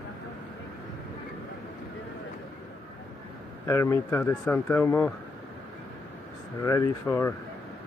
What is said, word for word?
Ermita de San Telmo is ready for